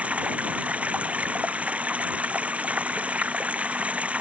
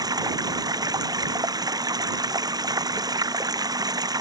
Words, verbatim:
(no speech)